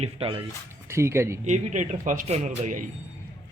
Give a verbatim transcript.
Lift ਵਾਲਾ ਜੀ। ਠੀਕ ਹੈ ਜੀ। ਇਹ ਵੀ ਟਰੈਕਟਰ ਫਸਟ ਓਨਰ ਦਾ ਹੀ ਆ ਜੀ।